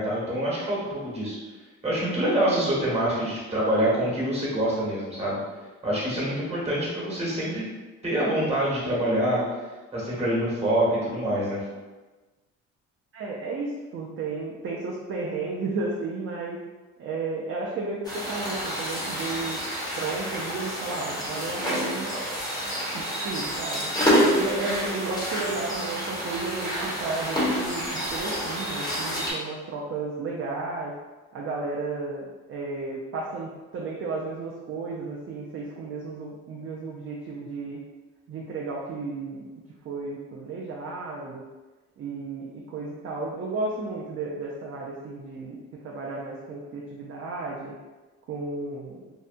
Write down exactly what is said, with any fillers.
tal. Então eu acho que falta um pouco disso. Eu acho muito legal essa sua temática de trabalhar com o que você gosta mesmo, sabe? Eu acho que isso é muito importante para você sempre ter a vontade de trabalhar, tá sempre ali no foco e tudo mais, né? É, é isso, tipo, tem, tem seus perrengues, assim, mas é, eu acho que é meio que você falou, né? Tipo, também que veio pronto ali, sei lá, agora é só sim, sabe? E eu acho que eu gosto de legal também essa coisa de cara de desconhecidos, assim, que tem umas trocas legais, a galera é, passando também pelas mesmas coisas, assim, vocês com o mesmo, o mesmo objetivo de, de entregar o que, que foi planejado e, e coisa e tal. Eu gosto muito de- dessa área, assim, de, de trabalhar mais com criatividade, com